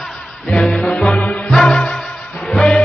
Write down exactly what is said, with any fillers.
(no speech)